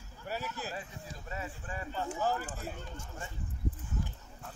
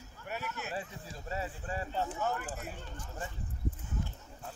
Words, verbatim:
Добре, Ники. Добре, добре, добре, пас. Добре, Ники. Добре.